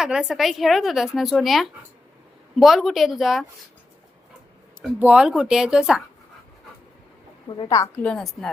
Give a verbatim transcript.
लागला सकाळी खेळत होतास ना सोन्या. बॉल कुठे आहे तुझा? बॉल कुठे आहे तो सांग. कुठे टाकलं नसणार.